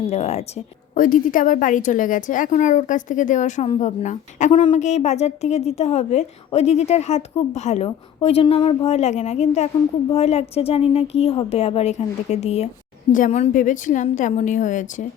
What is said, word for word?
দেওয়া আছে। ওই দিদিটা আবার বাড়ি চলে গেছে, এখন আর ওর কাছ থেকে দেওয়া সম্ভব না। এখন আমাকে এই বাজার থেকে দিতে হবে। ওই দিদিটার হাত খুব ভালো, ওই জন্য আমার ভয় লাগে না, কিন্তু এখন খুব ভয় লাগছে, জানি না কি হবে আবার এখান থেকে দিয়ে। যেমন ভেবেছিলাম তেমনই হয়েছে।